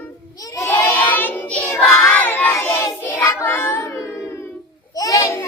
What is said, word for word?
இறையன்பு வாழ்வதே சிறப்பம்.